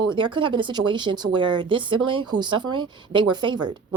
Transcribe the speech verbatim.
There could have been a situation to where this sibling who's suffering, they were favored.